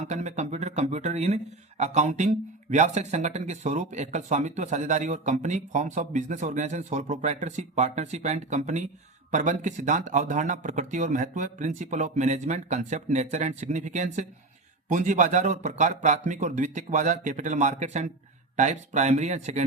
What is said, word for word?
में computer computer in accounting, व्यावसायिक संगठन के स्वरूप, एकल स्वामित्व, साझेदारी और company, forms of business organisation, sole proprietorship, partnership and company, प्रबंध के सिद्धांत, अवधारणा, प्रकृति और महत्व, principle of management, concept, nature and significance, पूंजी बाजार और प्रकार, प्राथमिक और द्वितीयक बाजार, capital markets and types, primary and secondary